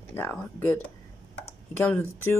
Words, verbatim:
Now, good. He comes with two